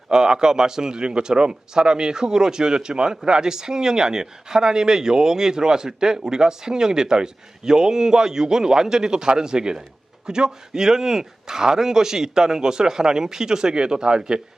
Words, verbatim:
어, 아까 말씀드린 것처럼 사람이 흙으로 지어졌지만 그러나 아직 생명이 아니에요. 하나님의 영이 들어갔을 때 우리가 생명이 됐다고 했어요. 영과 육은 완전히 또 다른 세계예요. 그죠? 이런 다른 것이 있다는 것을 하나님은 피조 세계에도 다 이렇게